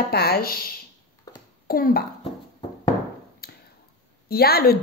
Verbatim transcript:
page combat. Il y a le